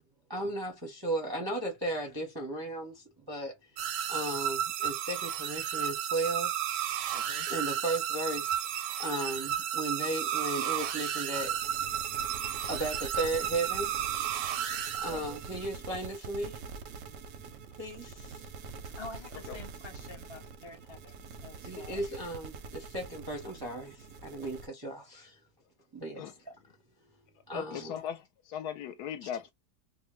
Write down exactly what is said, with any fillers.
I'm not for sure. I know that there are different realms, but um, in Second Corinthians twelve, mm-hmm. in the first verse, um, when they when it was mentioned that about the third heaven, um, can you explain this to me, please? Oh, I have the same question about the third heaven. So it's um the second verse. I'm sorry, I didn't mean to cut you off, but yes. Um, somebody, somebody read that.